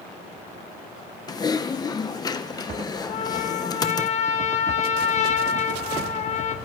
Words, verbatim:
(no speech)